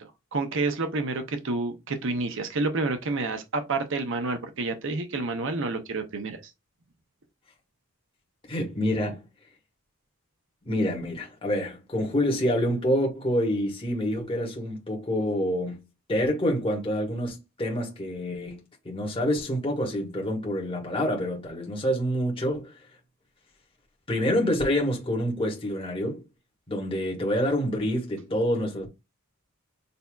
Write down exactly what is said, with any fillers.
¿Con qué es lo primero que tú, que tú inicias? ¿Qué es lo primero que me das aparte del manual? Porque ya te dije que el manual no lo quiero de primeras. Mira, mira, mira. A ver, con Julio sí hablé un poco y sí, me dijo que eras un poco terco en cuanto a algunos temas que, que no sabes un poco, así, perdón por la palabra, pero tal vez no sabes mucho. Primero empezaríamos con un cuestionario donde te voy a dar un brief de todo nuestro